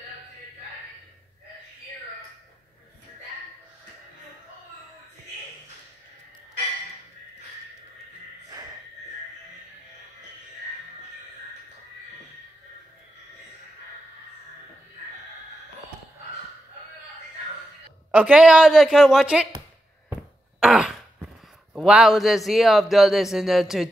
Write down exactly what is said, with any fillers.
Okay, I can watch it. Ah, wow, the sea of the listener to